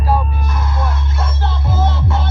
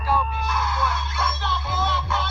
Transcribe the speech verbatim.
Go, be